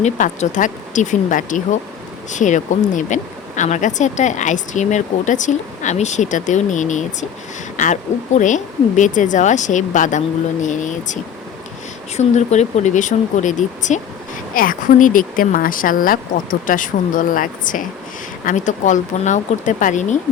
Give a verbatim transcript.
আপনি পাত্র থাক টিফিন বাটি হোক সেরকম নেবেন। আমার কাছে একটা আইসক্রিমের কৌটা ছিল, আমি সেটাতেও নিয়ে নিয়েছি, আর উপরে বেঁচে যাওয়া সেই বাদামগুলো নিয়ে নিয়েছি। সুন্দর করে পরিবেশন করে দিচ্ছে। এখনই দেখতে মাশাআল্লাহ কতটা সুন্দর লাগছে, আমি তো কল্পনাও করতে পারিনি